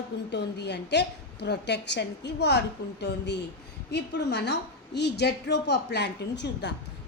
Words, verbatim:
వాడుకుంటోంది అంటే ప్రొటెక్షన్కి వాడుకుంటోంది. ఇప్పుడు మనం ఈ జెట్రోపా ప్లాంట్ని చూద్దాం.